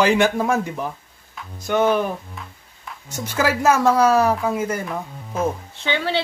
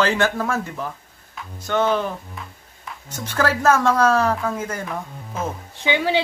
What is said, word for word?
Why not naman, di ba? So, subscribe na mga kangitay, no? Oh. Share mo na